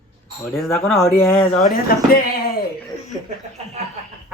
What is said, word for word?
audience दाखव ना, audience audience